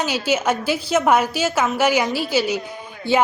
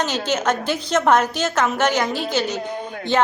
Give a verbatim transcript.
नेते अध्यक्ष भारतीय कामगार यांनी केले. या